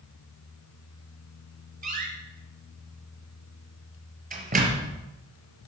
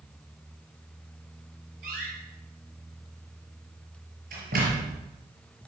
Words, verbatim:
(no speech)